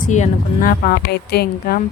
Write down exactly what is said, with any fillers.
అనుకున్న పాప అయితే ఇంకా